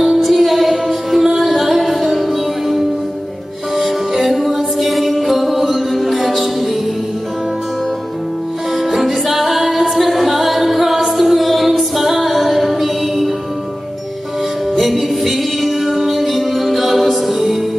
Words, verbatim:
Maybe feel